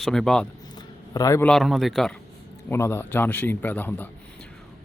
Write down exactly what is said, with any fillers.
ਸਮੇਂ ਬਾਅਦ ਰਾਏ ਬੁਲਾਰ ਉਹਨਾਂ ਦੇ ਘਰ ਉਹਨਾਂ ਦਾ ਜਾਨਸ਼ੀਨ ਪੈਦਾ ਹੁੰਦਾ।